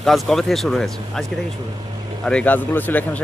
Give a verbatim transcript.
কাজ কবে থেকে শুরু হয়েছে? আজকে থেকে শুরু। আর এই গাছগুলো ছিল এখানে